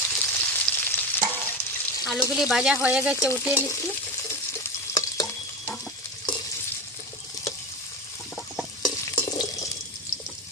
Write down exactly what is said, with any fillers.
আলুগুলি ভাজা হয়ে গেছে, উঠিয়ে নিচ্ছি।